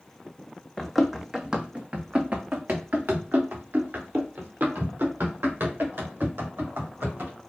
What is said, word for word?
(no speech)